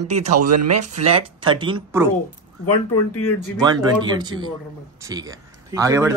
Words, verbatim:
Twenty thousand में flat thirteen pro one twenty eight GB one twenty eight GB. ठीक है, आगे बढ़ते